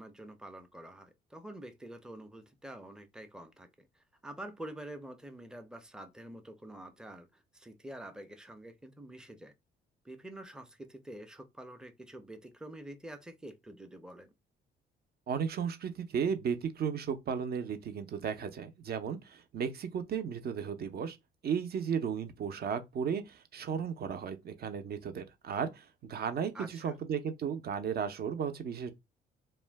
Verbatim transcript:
আপনার জন্য পালন করা হয়, তখন ব্যক্তিগত অনুভূতিটা অনেকটাই কম থাকে। আবার পরিবারের মধ্যে মিলাদ বা শ্রাদ্ধের মতো কোনো আচার স্মৃতি আর আবেগের সঙ্গে কিন্তু মিশে যায়। বিভিন্ন সংস্কৃতিতে শোক পালনের কিছু ব্যতিক্রমী রীতি আছে কি, একটু যদি বলেন। অনেক সংস্কৃতিতে ব্যতিক্রমী শোক পালনের রীতি কিন্তু দেখা যায়, যেমন মেক্সিকোতে মৃতদেহ দিবস। এই যে যে রঙিন পোশাক পরে স্মরণ করা হয় এখানে মৃতদের। আর ঘানায় কিছু আচ্ছা। সম্প্রদায় কিন্তু গানের আসর বা হচ্ছে বিশেষ